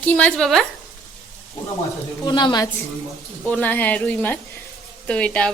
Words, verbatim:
কি মাছ বাবা? পোনা মাছ আছে, পোনা মাছ, পোনা, হ্যাঁ রুই মাছ। তো এটা